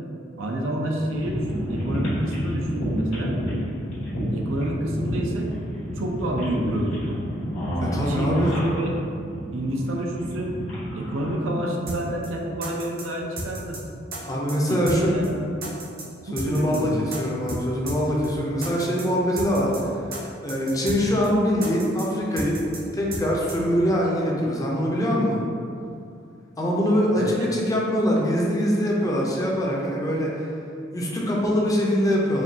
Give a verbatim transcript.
Aynı zamanda şeye düşünün, ekonomik kısmını düşünün mesela. Ekonomik kısımda ise çok daha büyük bir bölge. Hindistan düşünsün, ekonomik amaçlı zaten kendi bayramını dahi çıkartırsın. Abi mesela şu, sözünü valla kesiyorum abi, sözünü valla kesiyorum. Mesela şey muhabbeti de var. Ee, Çin şu an bildiğin Afrika'yı tekrar sömürge haline getiriyor. Sen bunu biliyor musun? Ama bunu böyle açık açık yapmıyorlar, gizli gizli yapıyorlar, şey yaparak hani böyle üstü kapalı bir şekilde yapıyorlar.